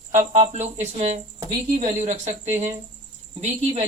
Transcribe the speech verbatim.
अब आप लोग इसमें v की वैल्यू रख सकते हैं। v की वैल्यू